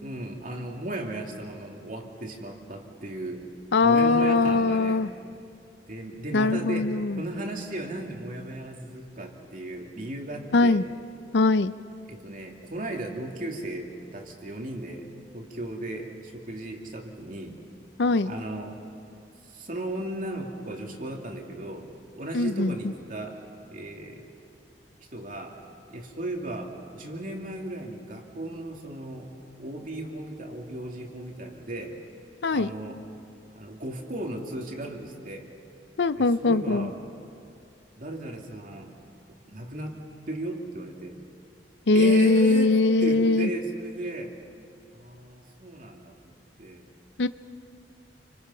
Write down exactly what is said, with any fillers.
うん、あの、もやもやしたまま終わってしまったっていう、もやもや感がね、ああ、で、で、まなるたで、こほど。の話ではなんでモヤモヤが続くかっていう理由があっはい。て、はい。えっとね、この間同級生たちとよにんで東京で食事した時に、はい。あの、その女の子は女子校だったんだけど、同うん、うん、じとこに行っうん。てた、えー人が、いや、そういえばじゅうねんまえぐらいに学校のその オービー 法みたいな、オービーオージー 法みたいので、はい。あの、あのご不幸の通知があるんですって。うん、で、うん、うん、そういえば、うん。誰々さん、亡くなってるよって言われて、えーって言って、そええれで、ああ、そうなんだと思って、うん。